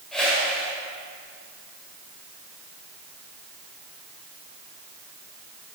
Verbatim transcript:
(no speech)